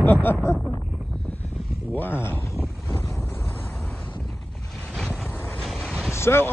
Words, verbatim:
Wow. So